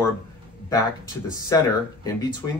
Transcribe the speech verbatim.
or back to the center in between